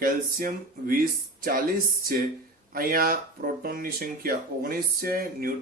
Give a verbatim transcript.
calcium વીસ ચાલીસ છે, અહીંયા પ્રોટોનની સંખ્યા ઓગણીસ છે, ન્યૂટ્રોન